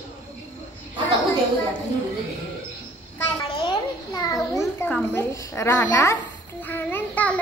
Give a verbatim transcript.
कांबळे राहणार